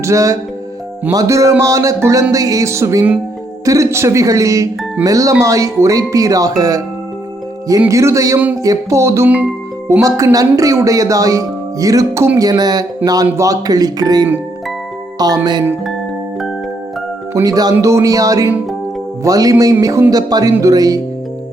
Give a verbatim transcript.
என்ற மதுரமான குழந்தை இயேசுவின் திருச்செவிகளில் மெல்லமாய் உரைப்பீராக. என் இருதயம் எப்போதும் உமக்கு நன்றியுடையதாய் இருக்கும் என நான் வாக்களிக்கிறேன். ஆமென். புனித அந்தோனியாரின் வலிமை மிகுந்த பரிந்துரை